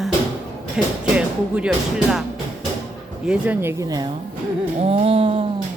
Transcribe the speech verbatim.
백제 고구려 신라 예전 얘기네요. 오.